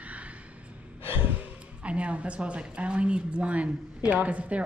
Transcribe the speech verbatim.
I know, that's why I was like, I only need one. Yeah. Because if they're